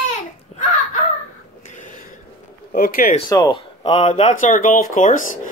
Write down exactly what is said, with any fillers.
Okay, so uh, that's our golf course.